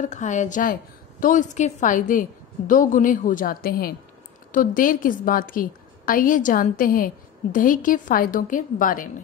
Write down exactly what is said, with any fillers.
खाया जाए तो इसके फायदे दो गुने हो जाते हैं। तो देर किस बात की, आइए जानते हैं दही के फायदों के बारे में।